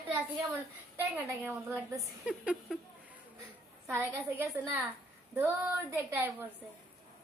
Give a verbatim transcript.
আজকে কেমন ট্যাঙ্গা ট্যাঙ্গার মতো লাগতেছে। স্যারের কাছে গেছে না, দৌড় দিয়ে টাই পড়ছে।